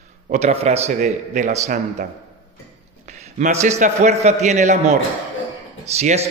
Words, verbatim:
Otra frase de, de la santa. Mas esta fuerza tiene el amor. Si es